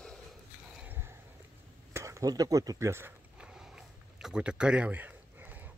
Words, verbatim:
Вот такой тут лес. Какой-то корявый.